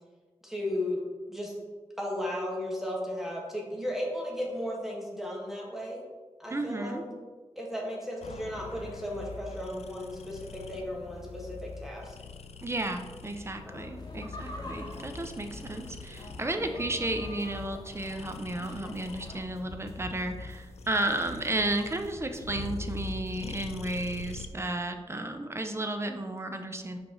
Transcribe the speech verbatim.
to just allow yourself to have to you're able to get more things done that way, I feel like, Mhm. if that makes sense, 'cause you're not putting so much pressure on one specific thing or one specific task. Yeah, exactly. Exactly. That does make sense. I really appreciate you being able to help me out, help me understand it a little bit better, um, and kind of just explain to me in ways that um, are just a little bit more understandable